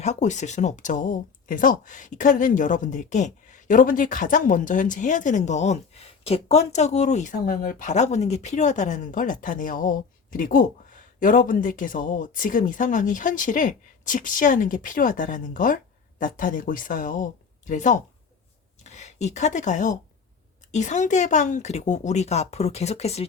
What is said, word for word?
하고 있을 수는 없죠. 그래서 이 카드는 여러분들께 여러분들이 가장 먼저 현재 해야 되는 건 객관적으로 이 상황을 바라보는 게 필요하다는 걸 나타내요. 그리고 여러분들께서 지금 이 상황의 현실을 직시하는 게 필요하다는 걸 나타내고 있어요. 그래서 이 카드가요, 이 상대방 그리고 우리가 앞으로 계속했을